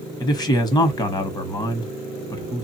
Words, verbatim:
And if she has not gone out of her mind, but who